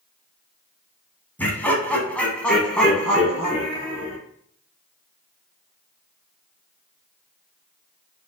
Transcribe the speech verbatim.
(no speech)